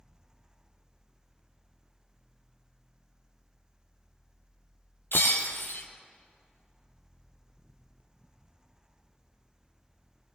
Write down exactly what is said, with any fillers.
(no speech)